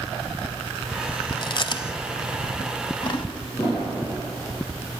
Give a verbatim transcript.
(no speech)